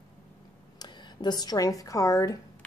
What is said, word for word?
The Strength card